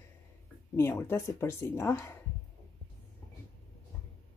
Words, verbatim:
Mi je ullë të si përzila.